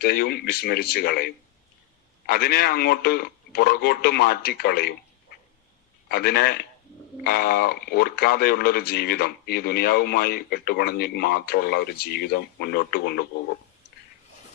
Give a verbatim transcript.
ദൈവത്തെയും വിസ്മരിച്ചു കളയും. അതിനെ അങ്ങോട്ട് പുറകോട്ട് മാറ്റിക്കളയും. അതിനെ ആ ഓർക്കാതെയുള്ളൊരു ജീവിതം, ഈ ദുനിയാവുമായി കെട്ടുപണഞ്ഞിട്ട് മാത്രമുള്ള ഒരു ജീവിതം മുന്നോട്ട് കൊണ്ടുപോകും.